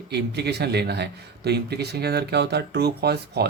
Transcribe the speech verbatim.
Implication लेना है। तो इम्प्लीकेशन के अंदर क्या होता है, ट्रू फॉल्स फॉल्स।